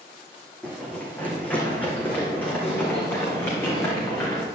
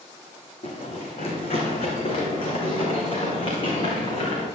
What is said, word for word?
(no speech)